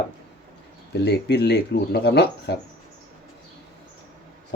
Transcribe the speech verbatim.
เป็นเลขปิ้นเลขรูดเนาะครับเนาะครับ